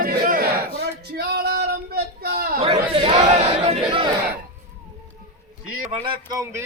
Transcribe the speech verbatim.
புரட்சியாளர் அம்பேத்கர். வணக்கம்.